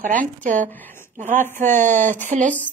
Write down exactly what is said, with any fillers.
فرانت غاف تفلس